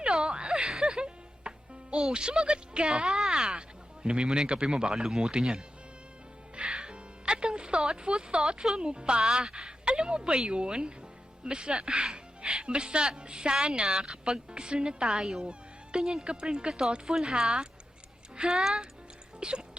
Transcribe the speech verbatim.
no? Oh, sumagot ka. Oh. Inumin mo na yung kape mo, baka lumutin yan. At ang thoughtful, thoughtful mo pa. Alam mo ba yun? Basta, basta sana kapag kasal na tayo, ganyan ka pa rin ka-thoughtful, ha? Ha? So